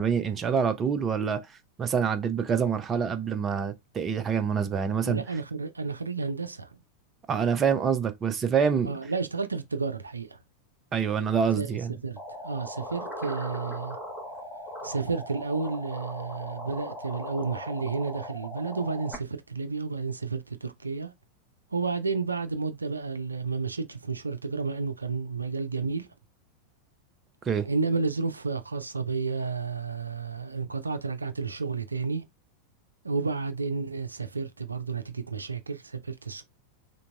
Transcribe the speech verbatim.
عملية إنشاءات على طول، ولا مثلا عديت بكذا مرحلة قبل ما تلاقي الحاجة المناسبة يعني مثلا؟ لا، انا خريج انا خريج هندسه. آه، أنا فاهم قصدك بس فاهم. اه لا، اشتغلت في التجاره الحقيقه. أيوه، أنا ده قصدي س- يعني. سافرت اه سافرت آه سافرت الاول. آه بدات بالاول محلي هنا داخل البلد، وبعدين سافرت ليبيا، وبعدين سافرت تركيا. وبعدين بعد مده بقى ال- ما مشيتش في مشوار التجاره، مع انه كان مجال جميل. أوكي. انما لظروف خاصه بيا آه، انقطعت، رجعت للشغل تاني. وبعدين سافرت برضو نتيجة مشاكل، سافرت